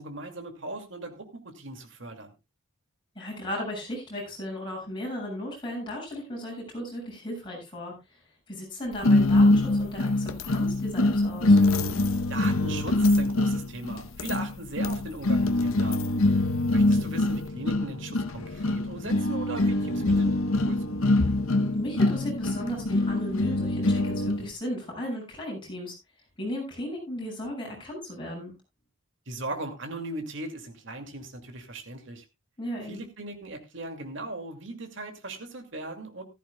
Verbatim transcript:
gemeinsame Pausen oder Gruppenroutinen zu fördern. Ja, gerade bei Schichtwechseln oder auch mehreren Notfällen, da stelle ich mir solche Tools wirklich hilfreich vor. Wie sieht es denn da beim Datenschutz und der Akzeptanz dieser Apps aus? Datenschutz ist ein großes Thema. Viele achten sehr auf den Umgang mit ihren Daten. Möchtest du wissen, wie Kliniken den Schutz konkret umsetzen oder wie Teams mit den Tools umgehen? Mich interessiert besonders, wie anonym solche Check-ins wirklich sind, vor allem in kleinen Teams. Wie nehmen Kliniken die Sorge, erkannt zu werden? Die Sorge um Anonymität ist in kleinen Teams natürlich verständlich. Ja, Viele eben. Kliniken erklären genau, wie Details verschlüsselt werden und